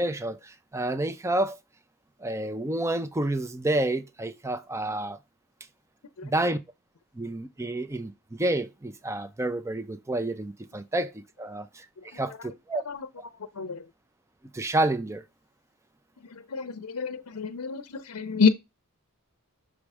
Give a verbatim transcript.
and I have uh, one curious date. I have a diamond in, in, in the game. Is a very very good player in Define Tactics. Uh, I have to to challenger.